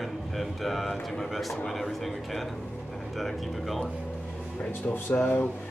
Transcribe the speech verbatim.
and, and uh, do my best to win everything we can and, and uh, keep it going. Great stuff. So